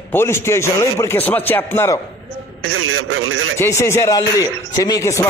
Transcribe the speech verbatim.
Police station లో ఇప్పుడు కిస్మత్ చేస్తున్నారు, చేసేసారు ఆల్రెడీ. సెమీ కిస్మత్